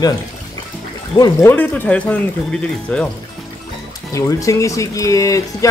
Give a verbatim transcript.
뭘, 뭘 해도 잘 사는 개구리들이 있어요. 이 올챙이 시기에 특이한